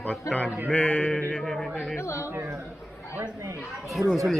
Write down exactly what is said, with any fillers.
왔다네. 새로운 손님.